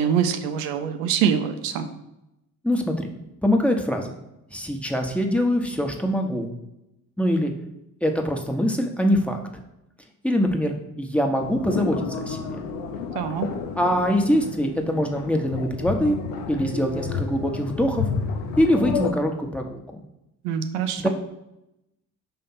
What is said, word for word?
мысли уже усиливаются. Ну смотри, помогают фразы «сейчас я делаю все, что могу». Ну или «это просто мысль, а не факт». Или, например, «я могу позаботиться о себе». Так. А из действий это можно медленно выпить воды, или сделать несколько глубоких вдохов, или выйти на короткую прогулку. М, Хорошо.